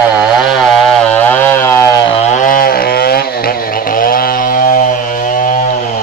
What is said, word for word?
(no speech)